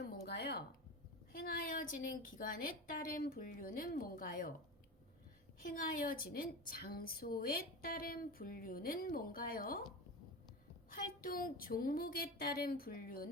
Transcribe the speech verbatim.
뭔가요? 행하여지는 기간에 따른 분류는 뭔가요? 행하여지는 장소에 따른 분류는 뭔가요? 활동 종목에 따른 분류는